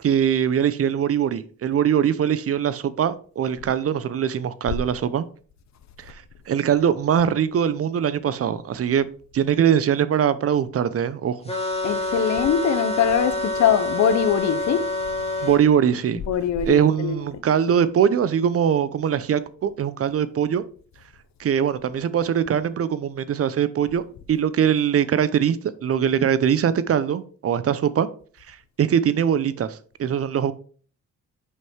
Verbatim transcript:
que voy a elegir el boriborí. El boriborí fue elegido en la sopa o el caldo, nosotros le decimos caldo a la sopa, el caldo más rico del mundo el año pasado. Así que tiene credenciales para, para gustarte, ¿eh? Ojo. Excelente, nunca lo había escuchado. Bori Bori, ¿sí? Boriborí, sí. Bori Bori, Es un excelente. caldo de pollo, así como, como el ajiaco, es un caldo de pollo que, bueno, también se puede hacer de carne, pero comúnmente se hace de pollo. Y lo que le caracteriza, lo que le caracteriza a este caldo o a esta sopa es que tiene bolitas. Esos son los